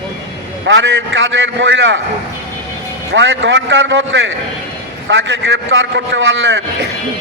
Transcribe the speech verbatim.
বাড়ির কাজের মহিলা কয়েক ঘন্টার মধ্যে তাকে গ্রেপ্তার করতে পারলেন।